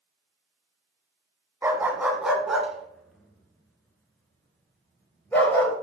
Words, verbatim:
(no speech)